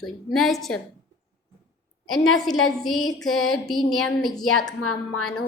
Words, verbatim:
መቼም እና ስለዚህ ቢኒያም እያቅማማ ነው።